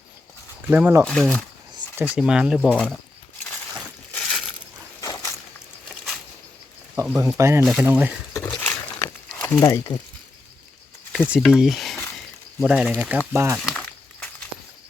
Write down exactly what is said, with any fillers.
เลยมาเลาะเบิ่งจักสิมานหรือบ่อละเลาะเบิ่งไปนั่นแหละพี่น้องเอ้ยได้ก็คือสิดีบ่ได้อะไรก็กลับบ้าน